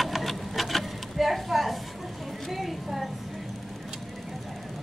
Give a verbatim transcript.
They're fast. Very fast.